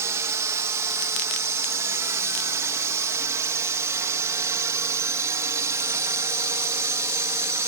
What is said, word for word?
(no speech)